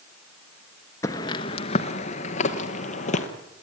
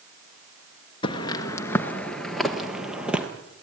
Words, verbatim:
(no speech)